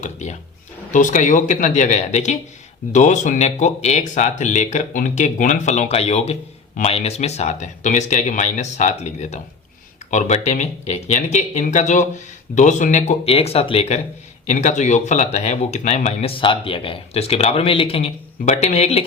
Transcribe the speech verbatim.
कर दिया तो उसका योग कितना दिया गया है, देखिए दो शून्य को एक साथ लेकर उनके गुणनफलों का योग माइनस में सात है, तो मैं इसके आगे माइनस सात लिख देता हूँ और बट्टे में एक, यानी कि इनका जो दो शून्य को एक साथ लेकर इनका जो योगफल आता है वो कितना है, माइनस सात दिया गया है, तो इसके बराबर में लिखेंगे, बट्टे में एक लिखेंगे।